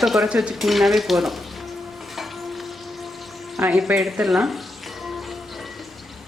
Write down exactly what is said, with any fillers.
இப்போ குறைச்சி வச்சுக்கிட்டிங்கனாவே போதும். இப்போ எடுத்துடலாம்.